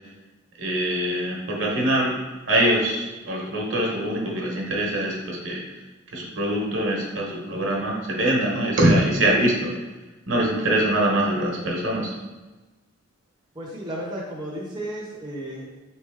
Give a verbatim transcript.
eh, porque al final a ellos, a los productores, lo único que les interesa es pues que, que su producto, en este caso su programa, se venda, ¿no? y, sea, y sea visto. No les interesa nada más de las personas. Pues sí, la verdad, como dices, eh,